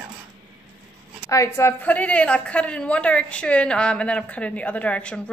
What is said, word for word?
Alright, so I've put it in, I've cut it in one direction, um, and then I've cut it in the other direction.